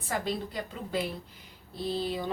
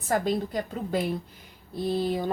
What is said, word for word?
sabendo que é para o bem. E o